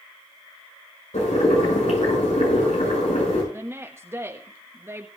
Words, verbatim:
The next day, they